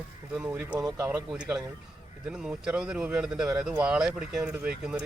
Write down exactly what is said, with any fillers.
ഇതൊന്ന് ഊരി പോകുന്നു, കവറൊക്കെ ഊരി കളഞ്ഞത്. ഇതിന് നൂറ്ററുപത് രൂപയാണ് ഇതിൻ്റെ വില. ഇത് വാളയെ പിടിക്കാൻ വേണ്ടി ഉപയോഗിക്കുന്ന ഒരു